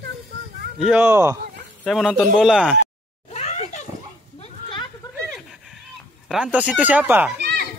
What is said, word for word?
Yo, saya mau nonton bola. Rantos itu siapa?